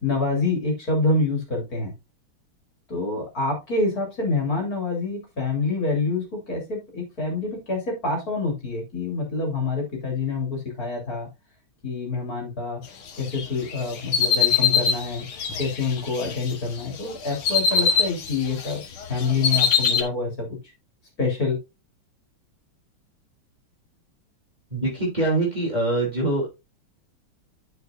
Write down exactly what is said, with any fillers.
नवाज़ी एक शब्द हम यूज़ करते हैं। तो आपके हिसाब से मेहमान नवाज़ी एक फैमिली वैल्यूज़ को कैसे एक फैमिली में कैसे पास ऑन होती है कि मतलब हमारे पिताजी ने हमको सिखाया था कि मेहमान का कैसे स्वी अ, मतलब वेलकम करना है, कैसे उनको अटेंड करना है। तो आपको ऐसा लगता है कि ये सब फैमिली में आपको मिला हो ऐसा कुछ स्पेशल? देखिए क्या है कि अ, जो